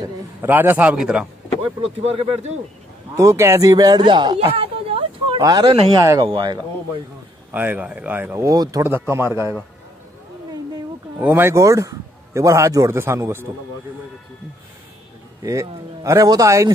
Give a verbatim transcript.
राजा साहब की तरह। ओए पलोथी मार के बैठ जाओ। तू कैसी बैठ जा। अरे नहीं आएगा, वो आएगा। ओ माय गॉड, आएगा आएगा आएगा। वो थोड़ा धक्का मार के आएगा। नहीं नहीं वो ओ माय गॉड, एक बार हाथ जोड़ दे सानू बस। तो ये अरे वो तो आया ही नहीं